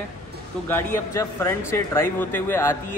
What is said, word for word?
तो गाड़ी अब जब फ्रंट से ड्राइव होते हुए आती है